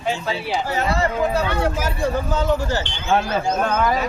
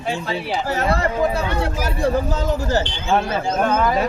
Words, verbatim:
ફરિયા. હવે પોતા પછી પાર દો જમવા લો બધા.